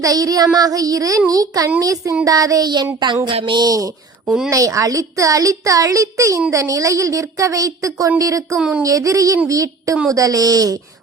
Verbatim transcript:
தைரியமாக இரு, நீ கண்ணீர் சிந்தாதே என் தங்கமே. உன்னை அழித்து அழித்து அழித்து இந்த நிலையில் நிற்க வைத்து கொண்டிருக்கும் உன் எதிரியின் வீட்டு முதலே